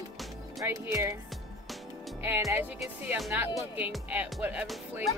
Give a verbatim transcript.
right here. And as you can see, I'm not looking at whatever flavor